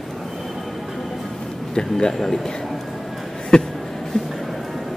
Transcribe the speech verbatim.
Udah enggak kali.